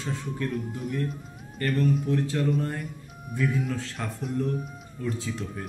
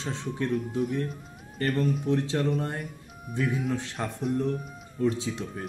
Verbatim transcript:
শাসকের উদ্যোগে এবং পরিচালনায় বিভিন্ন সাফল্য অর্জিত হয়েছে।